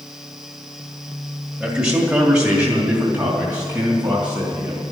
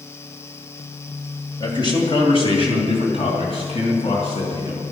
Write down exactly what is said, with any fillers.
After some conversation on different topics, Ken and Fox said to him,